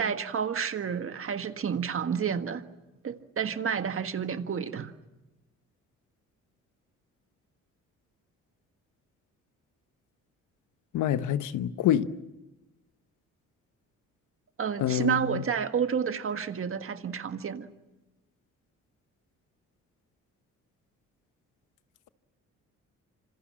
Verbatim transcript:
在超市还是挺常见的，但但是卖的还是有点贵的。卖的还挺贵。呃，起码我嗯，在欧洲的超市觉得它挺常见的。